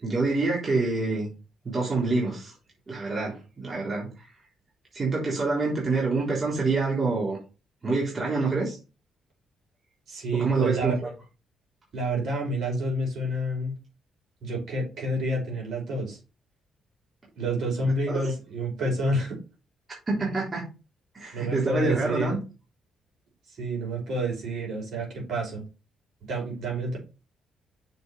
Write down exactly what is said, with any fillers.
Yo diría que dos ombligos, la verdad, la verdad. Siento que solamente tener un pezón sería algo muy extraño, ¿no crees? ¿O Sí, cómo lo pues ves la tú? verdad, la verdad a mí las dos me suenan, yo que querría tener las dos, los dos ombligos y un pezón, no me Está puedo medio raro, decidir, ¿no? sí, no me puedo decidir, o sea, ¿qué paso? Dame, dame otra.